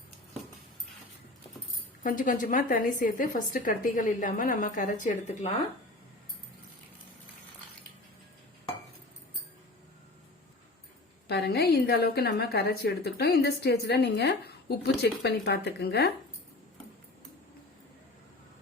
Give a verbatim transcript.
கொஞ்சம் கொஞ்சமா தண்ணி சேர்த்து ஃபர்ஸ்ட் கட்டிகள் இல்லாம நம்ம கரைச்சி எடுத்துக்கலாம். பாருங்க, இந்த அளவுக்கு நம்ம கரைச்சி எடுத்துக்கிட்டோம். இந்த ஸ்டேஜ்ல நீங்க உப்பு செக் பண்ணி பாத்துக்குங்க.